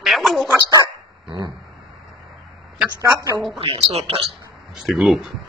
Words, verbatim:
Pravda mi pošto? Mm. Kad stvarno mi praviš, nije pošto. Sti glup.